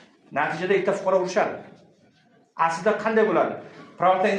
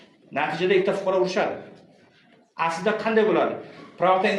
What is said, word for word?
Natijada ikkita fuqaro urushadi. Aslida qanday bo'ladi? Pravda